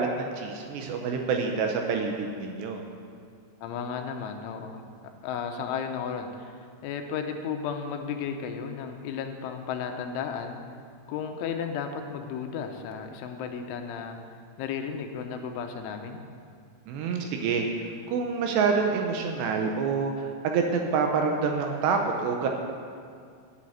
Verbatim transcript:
ng tsismis o maling balita sa paligid ninyo. Tama nga naman, oo. Ah, sang-ayon ako ro'n. Eh, puwede po bang magbigay kayo ng ilan pang palatandaan kung kailan dapat magduda sa isang balita na naririnig o nababasa namin? Hmm, sige. Kung masyadong emosyonal o agad nagpaparamdam ng takot o ga-